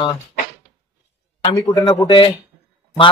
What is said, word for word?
आम्ही कुठे ना कुठे